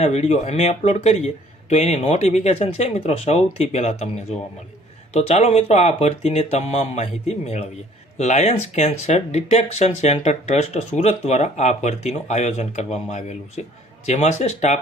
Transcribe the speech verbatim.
Video અમે upload કરીએ તો એની નોટિફિકેશન છે મિત્રો સૌથી પહેલાં તમને જોવા મળે। તો ચાલો મિત્રો આ ભરતીની તમામ માહિતી મેળવીએ। Lions cancer detection centre trust Surat દ્વારા આ ભરતીનું આયોજન કરવામાં આવેલું છે, જેમાં છે સ્ટાફ